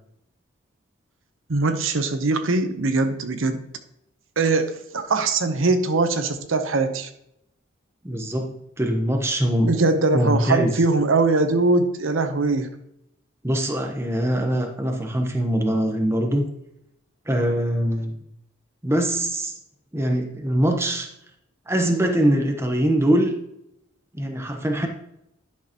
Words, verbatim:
ماتش يا صديقي، بجد بجد. آه، احسن هيت واتش انا شفتها في حياتي. بالظبط، الماتش مم- بجد انا فرحان ممتاز. فيهم قوي يا دود، يا لهوي. بص، يعني انا انا انا فرحان فيهم والله العظيم برضو. آم، بس يعني الماتش اثبت ان الايطاليين دول يعني حرفيا حاجه